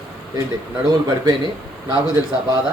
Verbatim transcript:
ఏంటి నడుములు పడిపోయినాయి, నాకు తెలుసు ఆ బాధ.